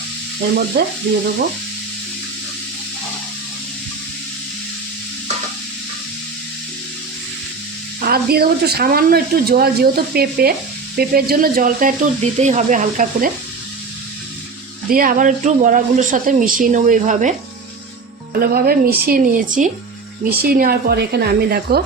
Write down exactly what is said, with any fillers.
এর মধ্যে দিয়ে দেবো আর দিয়ে দেবো একটু সামান্য একটু জল, যেহেতু পেঁপে পেঁপের জন্য জলটা একটু দিতেই হবে হালকা করে। দিয়ে আবার একটু বড়াগুলোর সাথে মিশিয়ে নেবো। এইভাবে ভালোভাবে মিশিয়ে নিয়েছি। মিশিয়ে নেওয়ার পরে এখানে আমি দেখো